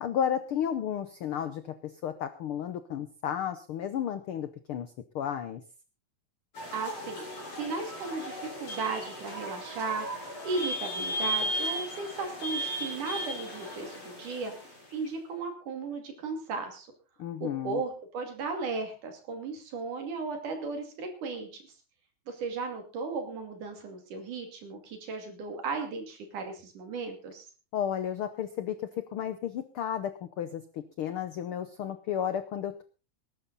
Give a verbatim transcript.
Agora, tem algum sinal de que a pessoa está acumulando cansaço, mesmo mantendo pequenos rituais? Assim, sinais como dificuldade para relaxar, irritabilidade ou sensação de que nada lhe fez do dia indicam um acúmulo de cansaço. O Uhum. corpo pode dar alertas, como insônia ou até dores frequentes. Você já notou alguma mudança no seu ritmo que te ajudou a identificar esses momentos? Olha, eu já percebi que eu fico mais irritada com coisas pequenas e o meu sono piora quando eu